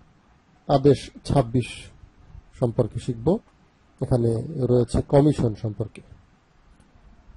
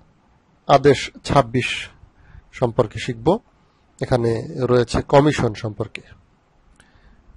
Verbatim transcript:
আদেশ ছাব্বিশ সম্পর্কে শিখব। এখানে রয়েছে কমিশন সম্পর্কে।